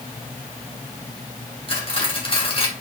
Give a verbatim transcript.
(no speech)